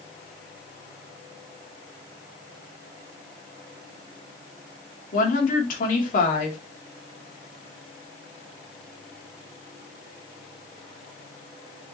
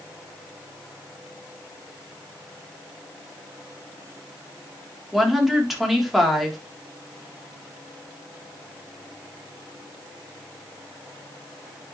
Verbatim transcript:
one hundred twenty-five,